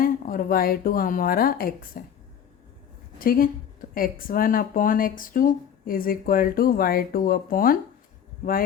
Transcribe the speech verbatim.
और Y to हमारा x है, ठीक है। तो x one upon x two is equal to Y two upon Y